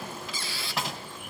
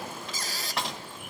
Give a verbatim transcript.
(no speech)